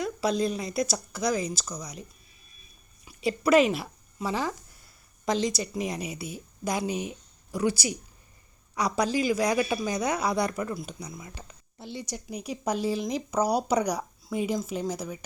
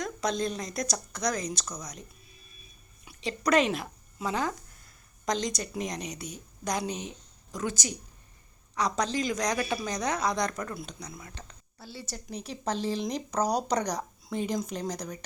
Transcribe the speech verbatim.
పల్లీలను అయితే చక్కగా వేయించుకోవాలి. ఎప్పుడైనా మన పల్లీ చట్నీ అనేది దాని రుచి ఆ పల్లీలు వేగటం మీద ఆధారపడి ఉంటుందన్నమాట. పల్లీ చట్నీకి పల్లీలని ప్రాపర్గా మీడియం ఫ్లేమ్ మీద పెట్టి